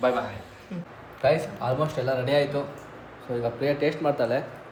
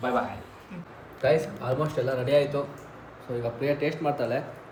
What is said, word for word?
ಬಾಯ್ bye guys. Almost ಎಲ್ಲ ready ಆಯಿತು. So ಈಗ ಪ್ರಿಯಾ ಟೇಸ್ಟ್ ಮಾಡ್ತಾಳೆ.